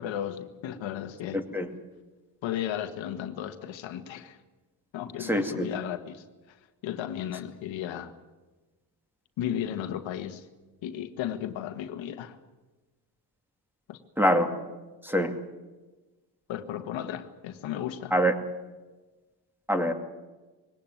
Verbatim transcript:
pero sí, la verdad es que sí. Puede llegar a ser un tanto estresante, aunque sí, sí. Vida gratis. Yo también elegiría vivir en otro país y tener que pagar mi comida. Pues, claro, sí. Pues propon otra, esto me gusta. A ver, a ver.